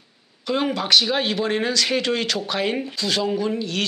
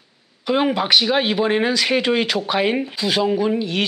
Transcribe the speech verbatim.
소영 박씨가 이번에는 세조의 조카인 구성군 이